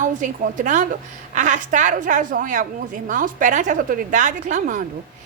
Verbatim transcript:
Os encontrando, arrastaram o Jason e alguns irmãos perante as autoridades, clamando: